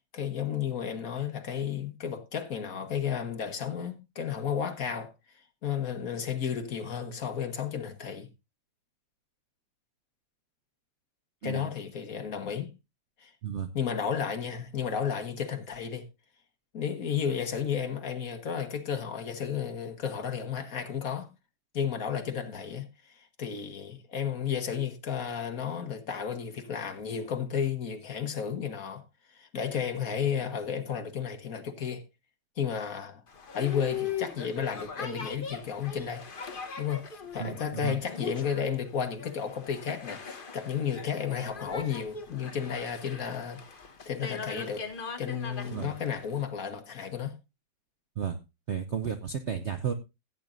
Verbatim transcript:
Cái giống như mà em nói là cái cái vật chất này nọ, cái, um, đời sống á, cái nó không có quá cao, nó nên, nên sẽ dư được nhiều hơn so với em sống trên thành thị. Cái đó thì, thì, thì anh đồng ý. Vâng. Nhưng mà đổi lại nha, nhưng mà đổi lại như trên thành thị đi, nếu ví dụ giả sử như em em có cái cơ hội, giả sử ờ, cơ hội đó thì không ai, ai cũng có, nhưng mà đổi lại trên thành thị á, thì em giả sử như ờ, nó là tạo ra nhiều việc làm, nhiều công ty, nhiều hãng xưởng này nọ, để cho em có thể ở em không làm được chỗ này thì em làm chỗ kia, nhưng mà ở quê thì chắc gì em mới làm được, em bị nhảy được nhiều chỗ trên đây, đúng không? Và cái, cái chắc gì em em được qua những cái chỗ công ty khác nè, gặp những người khác em có thể học hỏi nhiều, như trên đây à, trên là trên thành thị được. Trên nó cái nào cũng có mặt lợi mặt hại của nó. Vâng, về công việc nó sẽ tẻ nhạt hơn.